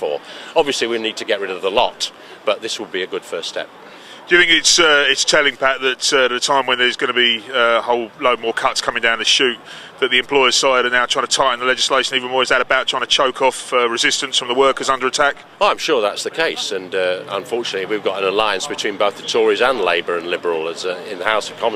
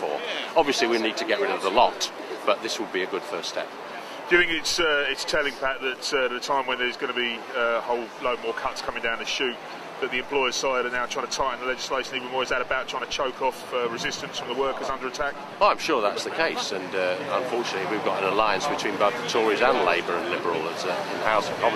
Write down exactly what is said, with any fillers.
for. Obviously we need to get rid of the lot, but this would be a good first step. Do you think it's uh, it's telling, Pat, that uh, at a time when there's going to be uh, a whole load more cuts coming down the chute, that the employers' side are now trying to tighten the legislation even more? Is that about trying to choke off uh, resistance from the workers under attack? Well, I'm sure that's the case, and uh, unfortunately we've got an alliance between both the Tories and Labour and Liberal as, uh, in the House of Commons.